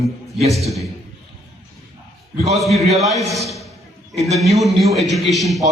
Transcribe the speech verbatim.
yesterday, because we realized in the new new education policy